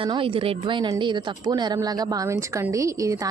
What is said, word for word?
ఇది red wine అండి. ఇది తప్పు నేరంలాగా భావించకండి. ఇది